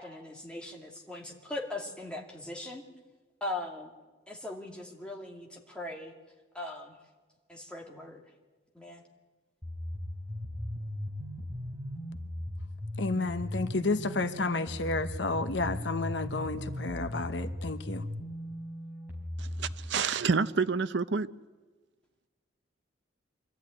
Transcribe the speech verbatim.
in this nation is going to put us in that position. Um, and so we just really need to pray um, and spread the word. Amen. Amen. Thank you. This is the first time I share. So yes, I'm going to go into prayer about it. Thank you. Can I speak on this real quick?